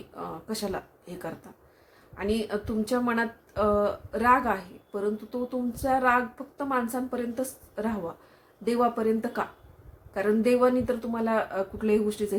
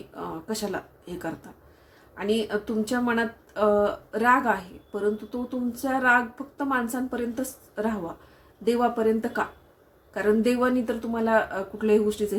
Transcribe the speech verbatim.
कशाला हे करता. आणि तुमच्या मनात राग आहे, परंतु तो तुमचा राग फक्त माणसांपर्यंतच राहावा, देवापर्यंत का? कारण देवानी तर तुम्हाला कुठल्याही गोष्टीचं